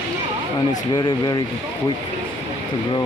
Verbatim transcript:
and it's very very quick to grow.